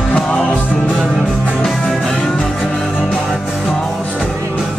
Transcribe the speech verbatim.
Cost a living, ain't nothing like the cost of living.